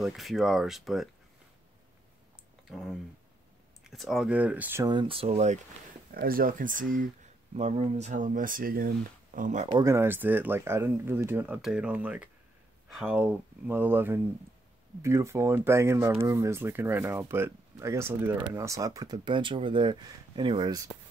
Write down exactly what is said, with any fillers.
like a few hours, but um, it's all good. It's chilling. So like, as y'all can see, my room is hella messy again. Um, I organized it. Like, I didn't really do an update on like how mother loving, beautiful and banging my room is looking right now, but I guess I'll do that right now. So I put the bench over there. Anyways,